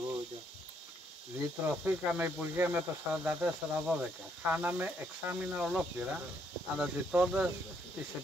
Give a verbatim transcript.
Die trofee kan με Υπουργεία με το σαράντα τέσσερα δώδεκα. Χάναμε εξάμηνα ολόκληρα, αναζητώντας τις